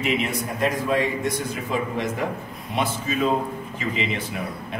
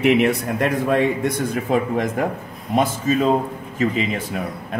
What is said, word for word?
cutaneous, and that is why this is referred to as the musculocutaneous nerve. And